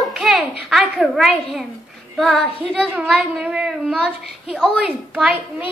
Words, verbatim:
Okay, I could write him, but he doesn't like me very much. He always bites me.